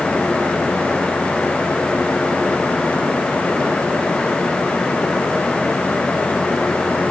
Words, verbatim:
(no speech)